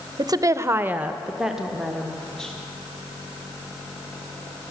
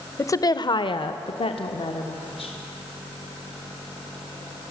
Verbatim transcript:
It's a bit high up, but that don't matter much.